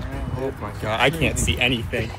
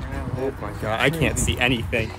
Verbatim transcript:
Oh my god, I can't see anything.